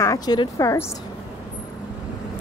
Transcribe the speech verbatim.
hatch it at first.